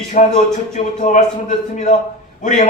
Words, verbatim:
이 시간도 첫째부터 말씀을 듣습니다. 우리